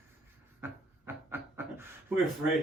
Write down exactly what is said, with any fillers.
We're afraid.